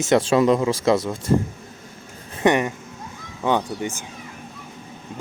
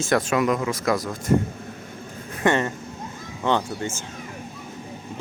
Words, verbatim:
Що вам довго розказувати. О, тут дивіться.